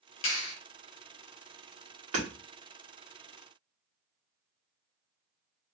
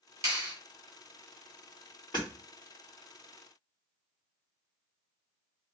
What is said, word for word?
(no speech)